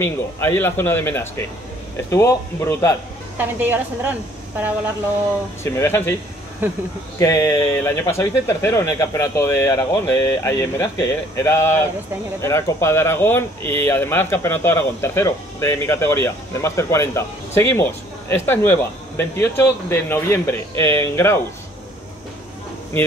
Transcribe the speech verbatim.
domingo, ahí en la zona de Menasque. Estuvo brutal. ¿También te llevarás el dron para volarlo? Si me dejan, sí. Que el año pasado hice tercero en el campeonato de Aragón, eh, ahí en Menasque. Eh. Era, este año, era Copa de Aragón y además campeonato de Aragón, tercero de mi categoría, de Máster cuarenta. Seguimos, esta es nueva, veintiocho de noviembre en Graus.